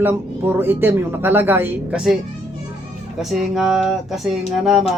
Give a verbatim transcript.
lang puro itim yung nakalagay kasi kasi nga kasi nga naman